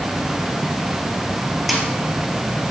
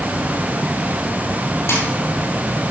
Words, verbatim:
(no speech)